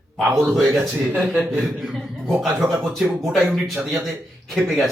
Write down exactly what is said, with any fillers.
পাগল হয়ে গেছে, ঝোঁকা ঝোঁকা করছে এবং গোটা ইউনিট সাথে সাথে খেপে গেছে।